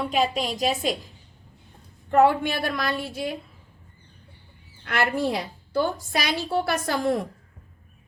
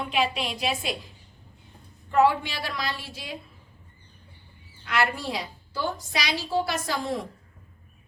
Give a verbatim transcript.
कहते हैं, जैसे क्राउड में अगर मान लीजिए आर्मी है तो सैनिकों का समूह,